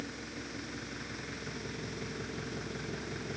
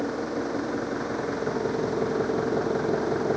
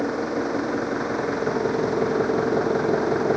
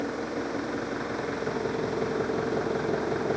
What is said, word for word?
(no speech)